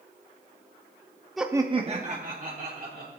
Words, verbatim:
(no speech)